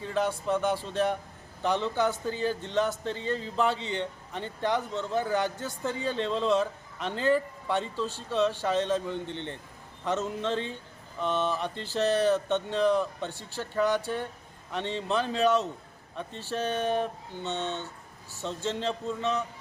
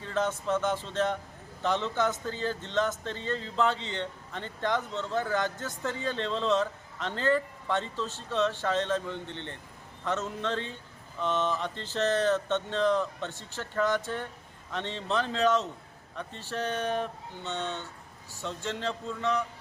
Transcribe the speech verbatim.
क्रीडा स्पर्धा असू द्या, तालुकास्तरीय, जिल्हास्तरीय, विभागीय आणि त्याचबरोबर राज्यस्तरीय लेवलवर अनेक पारितोषिकं शाळेला मिळवून दिलेली आहेत। फार उन्नरी, अतिशय तज्ज्ञ प्रशिक्षक खेळाचे आणि मन मिळावू, अतिशय सौजन्यपूर्ण